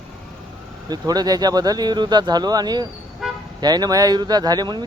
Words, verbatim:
मी थोडं त्याच्याबद्दल विरोधात झालो आणि त्याने माझ्या विरोधात झाले म्हणून मी